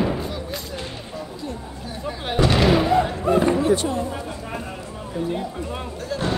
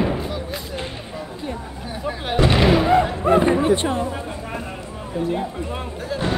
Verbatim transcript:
Chi? Che c'è?